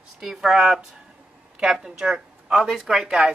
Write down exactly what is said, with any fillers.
Steve Robbs, Captain Jerk, all these great guys.